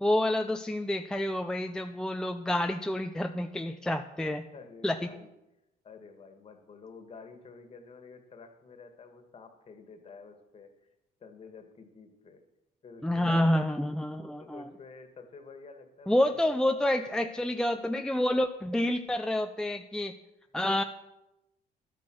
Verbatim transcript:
वो वाला तो सीन देखा ही होगा भाई, जब वो लोग गाड़ी चोरी करने के लिए जाते हैं। अरे लाइक भाई, अरे भाई मत बोलो, वो गाड़ी चोरी करने वाले का ट्रक में रहता है, वो सांप फेंक देता है उस पे, संजय दत्त की जीप पे। फिर हाँ उसके बाद हाँ हाँ हाँ हाँ हाँ। उसमें सबसे बढ़िया लगता है वो भाई। तो वो तो एक्चुअली क्या होता है ना कि वो लोग डील कर रहे होते हैं कि